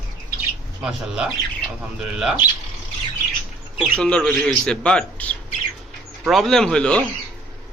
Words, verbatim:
মাশাআল্লাহ, আলহামদুলিল্লাহ, খুব সুন্দর বেবি হয়েছে। বাট প্রবলেম হলো